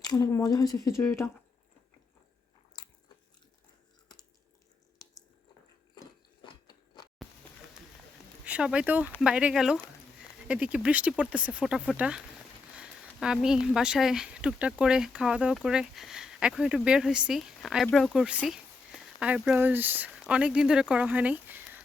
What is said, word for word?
অনেক মজা হয়েছে খিচুড়িটা। সবাই তো বাইরে গেল, এদিকে বৃষ্টি পড়তেছে ফোঁটা ফোঁটা। আমি বাসায় টুকটাক করে খাওয়া দাওয়া করে এখন একটু বের হয়েছি, আইব্রাও করছি। আইব্রাউজ অনেক দিন ধরে করা হয় নাই,